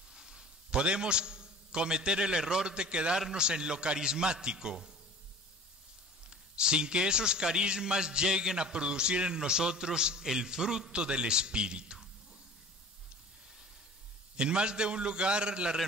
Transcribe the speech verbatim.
Podemos cometer el error de quedarnos en lo carismático, sin que esos carismas lleguen a producir en nosotros el fruto del Espíritu. En más de un lugar, la